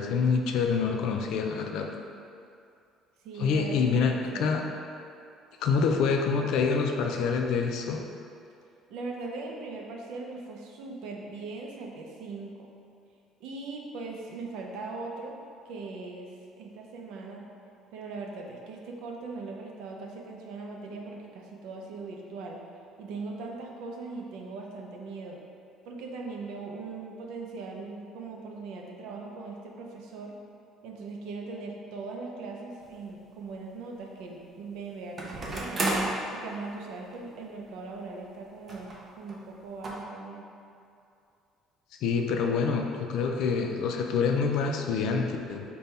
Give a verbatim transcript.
Hace muy chévere, no lo conocía, la verdad. Sí, Oye, y ven acá, ¿cómo te fue? ¿Cómo te ha ido en los parciales de eso? la verdad en el primer parcial me fue súper bien, saqué cinco. Y pues me falta otro que es esta semana, pero la verdad es que este corte no le he prestado casi atención a la materia porque casi todo ha sido virtual. Y tengo tantas cosas y tengo bastante miedo, porque también veo un potencial como oportunidad de trabajo con este profesor. Entonces quiero tener todas las clases en, con buenas notas, que él me vea que soy buena. Porque ajá, tú sabes que el el mercado laboral está como, como un poco bajo también. Sí, pero bueno, yo creo que, o sea, tú eres muy buena estudiante.